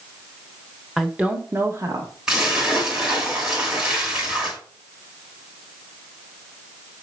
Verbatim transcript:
I don't know how.